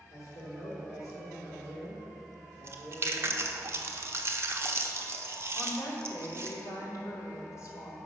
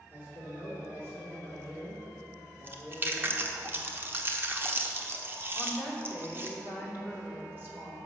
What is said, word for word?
As for now, resting and observing, that's where we are. On that day, we planned for a swamp.